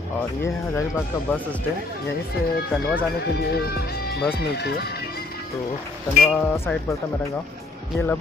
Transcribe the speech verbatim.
और ये है हजारीबाग का बस स्टैंड। यहीं से टंडवा जाने के लिए बस मिलती है। तो टंडवा साइड पड़ता मेरा गांव। ये